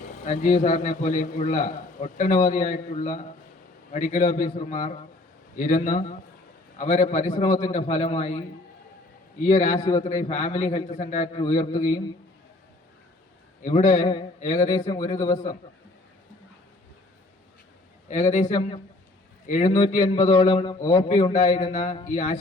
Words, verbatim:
സഞ്ജീവ് സാറിനെ പോലെയുള്ള ഒട്ടനവധിയായിട്ടുള്ള മെഡിക്കൽ ഓഫീസർമാർ ഇരുന്ന് അവരെ പരിശ്രമത്തിൻ്റെ ഫലമായി ഈ ഒരു ആശുപത്രി ഫാമിലി ഹെൽത്ത് സെൻ്ററായിട്ട് ഉയർത്തുകയും ഇവിടെ ഏകദേശം ഒരു ദിവസം ഏകദേശം എഴുന്നൂറ്റി എൺപതോളം ഒ പി ഉണ്ടായിരുന്ന ഈ